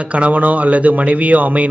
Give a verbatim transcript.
கணவனோ அல்லது மனைவியோ அமையணும்.